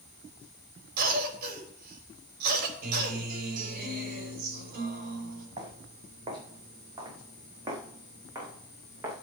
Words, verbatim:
(no speech)